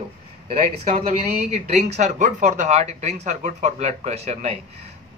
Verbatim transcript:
Right. इसका मतलब ये नहीं है कि drinks are good for the heart, drinks are good for blood pressure, नहीं।